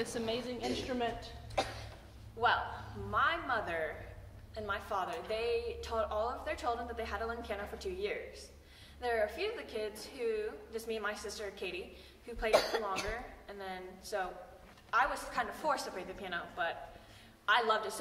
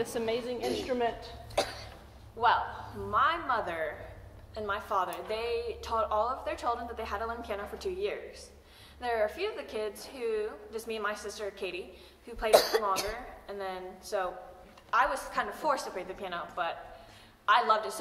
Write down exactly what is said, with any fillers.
This amazing instrument. Well, my mother and my father, they taught all of their children that they had to learn piano for two years. There are a few of the kids who, just me and my sister Katie, who played it for longer, and then, so I was kind of forced to play the piano, but I loved it so